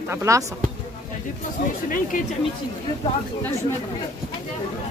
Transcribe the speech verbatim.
تاع بلاصه هذه بلاصه ماشي كاين تاع ميتين تاع جمال